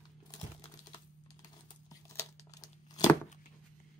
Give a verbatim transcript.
(no speech)